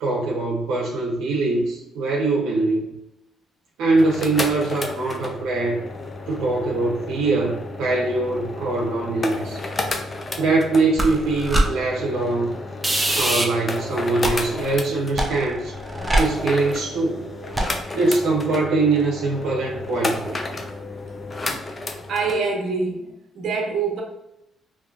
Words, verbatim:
talk about personal feelings very openly. And the singers are not afraid to talk about fear, failure, or loneliness. That makes me feel less alone or like someone else understands his feelings too. It's comforting in a simple and quiet way. I agree that open